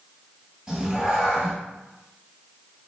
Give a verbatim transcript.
(no speech)